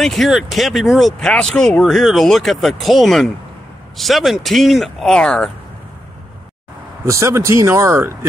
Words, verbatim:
I think here at Camping World Pasco, we're here to look at the Coleman seventeen R. The seventeen R